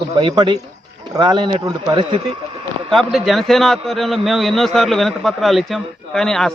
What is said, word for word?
భయపడి రాలేనటువంటి పరిస్థితి. కాబట్టి జనసేన ఆధ్వర్యంలో మేము ఎన్నోసార్లు వినతి పత్రాలు ఇచ్చాం, కానీ ఆ